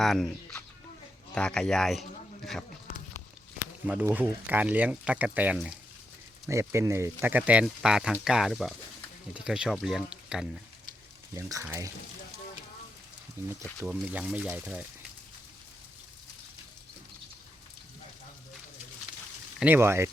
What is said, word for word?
บ้านตากับยายนะครับมาดูการเลี้ยงตั๊กแตนน่าจะเป็นตั๊กแตนปลาทังก้าหรือเปล่าที่เขาชอบเลี้ยงกันเลี้ยงขายนี่น่าจะตัวยังไม่ใหญ่เท่าไหร่อันนี้บอกไอ้